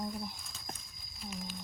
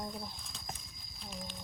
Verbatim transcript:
Gini.